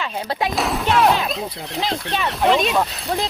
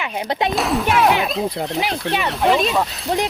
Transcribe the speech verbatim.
है, बताइए क्या है? नहीं क्या बोलिए बोलिए